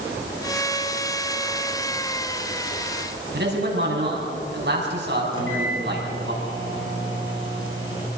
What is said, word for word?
And as it went on and on, at last he saw a glimmering of light above.